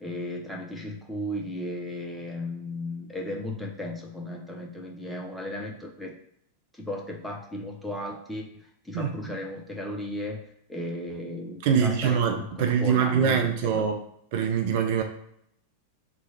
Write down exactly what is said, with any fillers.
e tramite i circuiti e, mm, ed è molto intenso fondamentalmente, quindi è un allenamento che ti porta in battiti molto alti, ti fa Mm. bruciare molte calorie e ti Quindi lascia diciamo per comunque il fuori anche. dimagrimento, per il dimagrimento